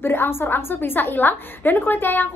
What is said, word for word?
berangsur-angsur bisa hilang dan kulitnya yang